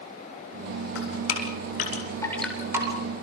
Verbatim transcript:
(no speech)